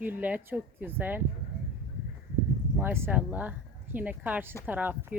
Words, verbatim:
Güller çok güzel. Maşallah. Yine karşı taraf